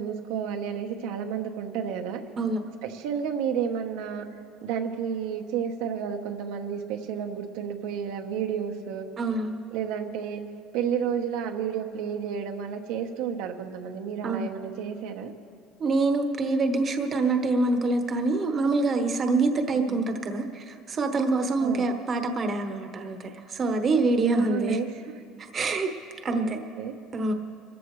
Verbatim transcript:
చూసుకోవాలి అనేసి చాలా మందికుంటది గదా! అవును. స్పెషల్‌గా మీరేమన్నా దానికి చేస్తారు గదా! కొంతమంది స్పెషల్‌గా గుర్తుండిపోయేలా వీడియోస్ అవును. లేదంటే పెళ్లి రోజుల ఆ వీడియో ప్లే జేయడం అలా చేస్తూ ఉంటారు కొంతమంది. మీరలా అవును. ఏమన్నా చేశారా? నేను ప్రీ వెడ్డింగ్ షూట్ అన్నట్టు ఏమనుకోలేదు కానీ, మామూలుగా ఈ సంగీత్ టైప్ ఉంటది కదా! సో, అతని కోసం ఊకే అవును. పాట పాడా అనమాట అంతే. సో, అది వీడియో ఓహ్! ఉంది. నైస్. అంతే. ఓకే. హ్మ్.